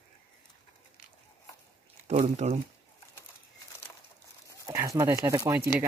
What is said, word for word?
तोडौँ तोडौँ खासमा त यसलाई त कैँचीले